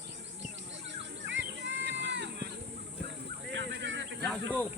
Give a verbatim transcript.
আসবো।